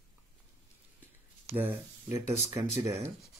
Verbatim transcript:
The let us consider